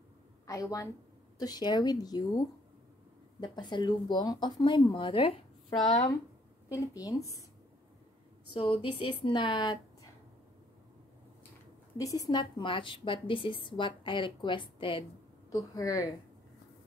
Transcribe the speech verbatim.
I want to share with you the pasalubong of my mother from Philippines. So this is not this is not much, but this is what I requested to her